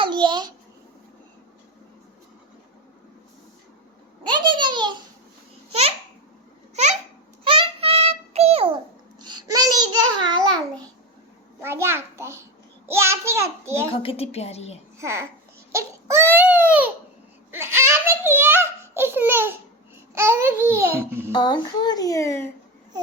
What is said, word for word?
लिए गए चलिए हैं हैं हैं हैं क्यों मैं इधर हाला में मजा आता है ये ऐसे करती है देखो कितनी प्यारी है हाँ इस ओए ऐसे किया इसने ऐसे किया आँख आ रही है